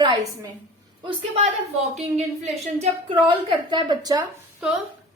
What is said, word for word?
Price में। उसके बाद है वॉकिंग इन्फ्लेशन, जब क्रॉल करता है बच्चा तो